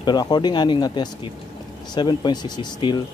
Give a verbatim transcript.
Pero according aning nga test kit, seven point six is still